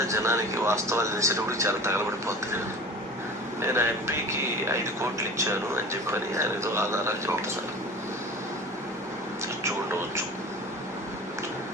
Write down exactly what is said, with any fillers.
జనానికి వాస్తవాలు తెలిసేటప్పుడు చాలా తగలబడిపోతుంది. నేను ఆ ఎంపీకి ఐదు కోట్లు ఇచ్చాను అని చెప్పని ఆయన ఏదో ఆధారాలు చెప్తున్నారు, చూడవచ్చు.